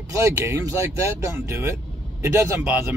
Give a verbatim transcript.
Play games like that, don't do it. It doesn't bother me.